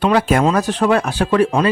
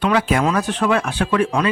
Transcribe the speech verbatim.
তোমরা কেমন আছো সবাই? আশা করি অনেক